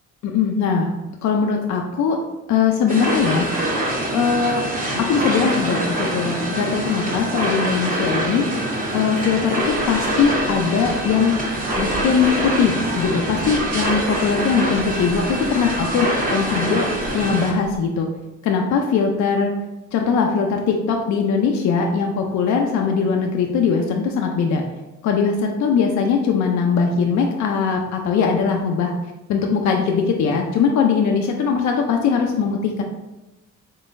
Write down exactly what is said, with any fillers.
Mhm. Nah, kalau menurut aku, eee, sebenarnya ya, eee, aku bisa bilang juga untuk mencapai kemenangan kalau di Indonesia ini, eee, filter itu pasti ada yang bikin putih gitu, pasti yang populer itu yang bikin putih. Waktu itu pernah aku lihat video yang ngebahas gitu, kenapa filter contohlah filter TikTok di Indonesia yang populer sama di luar negeri itu di western itu sangat beda. Kalau di western tuh biasanya cuma nambahin make up atau ya adalah ngubah bentuk muka dikit-dikit ya, cuman kalau di Indonesia tuh nomor satu pasti harus memutihkan.